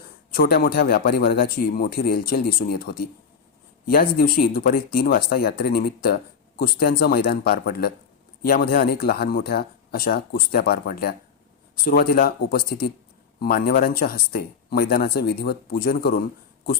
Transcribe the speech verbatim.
छोट्या मोठ्या व्यापारी वर्गाची मोठी रेलचेल दिसून येत होती. याच दिवशी दुपारी तीन वाजता यात्रेनिमित्त कुस्त्यांचं मैदान पार पडलं. यामध्ये अनेक लहान मोठ्या अशा कुस्त्या पार पडल्या. सुरुवातीला उपस्थितीत मान्यवरांच्या हस्ते मैदानाचं विधिवत पूजन करून कुस्ती